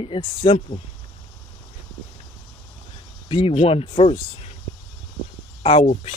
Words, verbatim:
It's simple. Be one first. Our